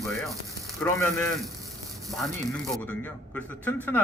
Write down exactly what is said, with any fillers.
거예요. 그러면은 많이 있는 거거든요. 그래서 튼튼하게